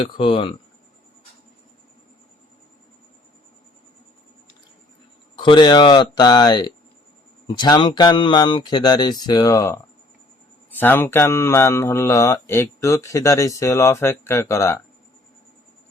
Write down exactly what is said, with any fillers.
দেখুন খুরেও তাই ঝামকান মান খিদারিছেও ঝামকান মান হলো একটু খিদারিছে অপেক্ষা করা